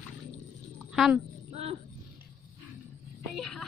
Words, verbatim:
Han.